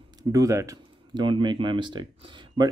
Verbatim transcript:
do that. Don't make my mistake. But